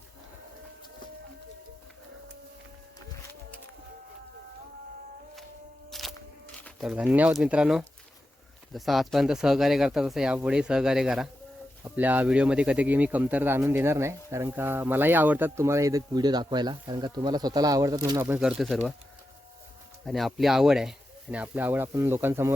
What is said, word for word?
तर धन्यवाद मित्रांनो, जसं आजपर्यंत सहकार्य करता तसं यापुढे सहकार्य करा. आपल्या व्हिडिओमध्ये कधी मी कमतरता आणून देणार नाही, कारण का मलाही आवडतात तुम्हाला इथं व्हिडिओ दाखवायला, कारण का तुम्हाला स्वतःला आवडतात म्हणून आपण करतो सर्व. आणि आपली आवड आहे आणि आपली आवड आपण लोकांसमोर